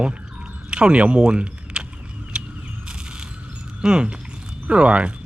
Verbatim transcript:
ข้าวเหนียวมูนอืมอร่อย